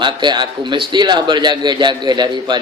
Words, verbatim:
maka aku mestilah berjaga-jaga daripada